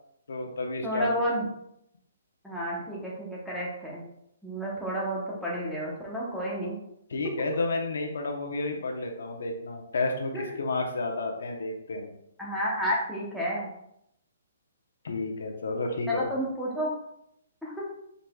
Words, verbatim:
तो तभी थोड़ा स्टार्ट। बहुत। हाँ ठीक है ठीक है, करेक्ट है। मैं थोड़ा बहुत तो पढ़ ही लिया हूँ, चलो कोई नहीं। ठीक है, जो मैंने नहीं पढ़ा वो भी अभी पढ़ लेता हूँ, देखना टेस्ट में किसके मार्क्स ज्यादा आते हैं, देखते हैं। हाँ हाँ ठीक है। ठीक है, चलो ठीक चलो है। तुम पूछो।